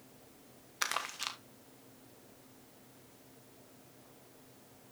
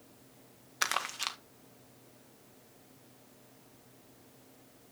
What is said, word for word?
(no speech)